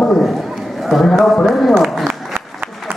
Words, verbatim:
Que venga un premio.